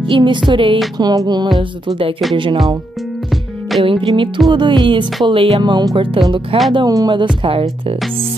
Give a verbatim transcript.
e misturei com algumas do deck original. Eu imprimi tudo e esfolei a mão cortando cada uma das cartas.